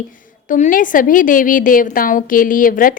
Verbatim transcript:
तुमने सभी देवी देवताओं के लिए व्रत